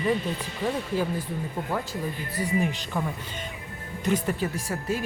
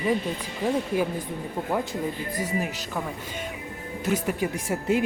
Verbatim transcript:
Гляньте, ці келихи я внизу не побачила, йдуть зі знижками. триста п'ятдесят дев'ять